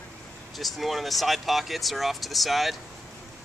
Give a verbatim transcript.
just in one of the side pockets or off to the side.